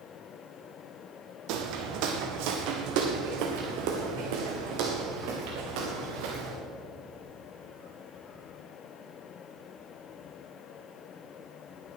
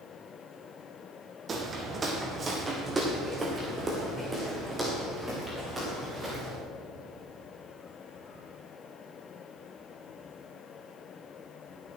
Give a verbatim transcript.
(no speech)